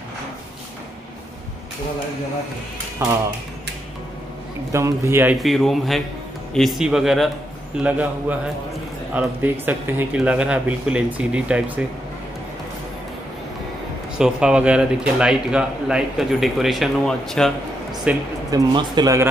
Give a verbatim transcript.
पूरा लाइट जला के। हाँ एकदम वीआईपी रूम है, एसी वगैरह लगा हुआ है और आप देख सकते हैं कि लग रहा है बिल्कुल एलसीडी टाइप से। सोफ़ा वगैरह देखिए, लाइट का लाइट का जो डेकोरेशन हो अच्छा से एकदम मस्त लग रहा है।